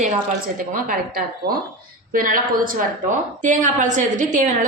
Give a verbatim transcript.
தேங்காய் பால் சேர்த்துக்கோங்க, கரெக்டாக இருக்கும். இப்போ நல்லா கொதிச்சு வரட்டும். தேங்காய் பால் சேர்த்துட்டு தேவையான